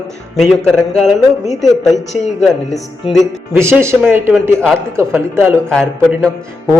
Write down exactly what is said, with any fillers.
మీ యొక్క రంగాలలో మీదే పైచేయిగా నిలుస్తుంది. విశేషమైనటువంటి ఆర్థిక ఫలితాలు ఏర్పడిన